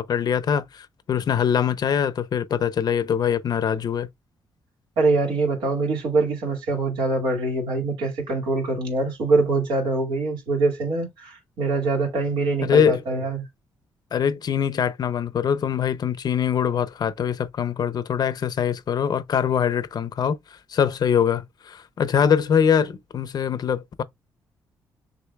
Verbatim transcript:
पकड़ लिया था। फिर उसने हल्ला मचाया तो फिर पता चला ये तो भाई अपना राजू है। अरे यार ये बताओ, मेरी शुगर की समस्या बहुत ज्यादा बढ़ रही है भाई, मैं कैसे कंट्रोल करूं यार? शुगर बहुत ज्यादा हो गई है, उस वजह से ना मेरा ज्यादा टाइम भी नहीं निकल अरे पाता यार। अरे चीनी चाटना बंद करो तुम भाई, तुम चीनी गुड़ बहुत खाते हो, ये सब कम कर दो, थोड़ा एक्सरसाइज करो और कार्बोहाइड्रेट कम खाओ। सब सही होगा। अच्छा आदर्श भाई यार तुमसे मतलब